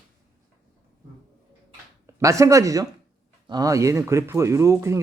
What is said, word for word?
마찬가지죠. 아, 얘는 그래프가 이렇게 생겼